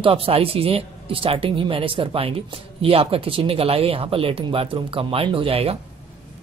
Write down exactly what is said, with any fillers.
तो आप सारी चीजें स्टार्टिंग भी मैनेज कर पाएंगे। ये आपका किचन निकल आएगा, यहाँ पर लेटरिन बाथरूम कंबाइंड हो जाएगा।